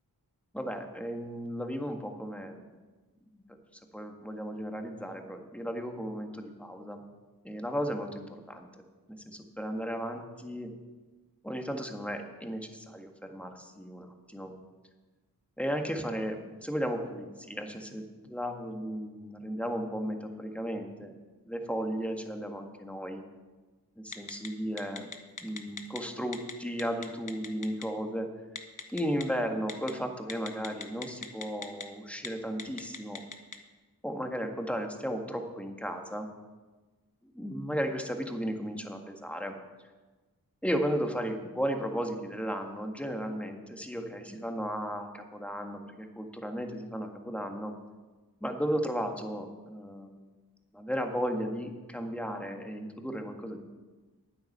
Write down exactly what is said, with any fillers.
Vabbè, ehm, la vivo un po' come, se poi vogliamo generalizzare, però io la vivo come un momento di pausa e la pausa è molto importante, nel senso per andare avanti ogni tanto secondo me è necessario fermarsi un attimo e anche fare, se vogliamo, pulizia, cioè se la mhmm, rendiamo un po' metaforicamente, le foglie ce le abbiamo anche noi, nel senso di dire, mhmm, costrutti, abitudini, cose. In inverno col fatto che magari non si può uscire tantissimo o magari al contrario stiamo troppo in casa, mhmm, magari queste abitudini cominciano a pesare. E io quando devo fare i buoni propositi dell'anno, generalmente sì, okay, si fanno a Capodanno, perché culturalmente si fanno a Capodanno, ma dove ho trovato, uhm, la vera voglia di cambiare e introdurre qualcosa